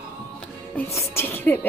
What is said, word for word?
I'm sticking it